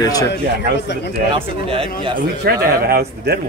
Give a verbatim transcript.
Yeah, House of the Dead. House of the Dead. Yeah, we tried to have a House of the Dead one.